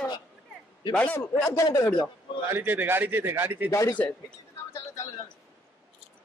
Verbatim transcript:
madam अर्धा घंटा भेट जाओ गाड़ी चाहिए गाड़ी चाहिए गाड़ी चाहिए गाड़ी चाहिए